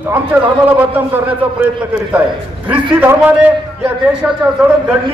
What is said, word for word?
आमच्या धर्माला बदनाम करण्याचा प्रयत्न करीत आहे. ख्रिस्ती धर्माने या देशाच्या जडणघडणी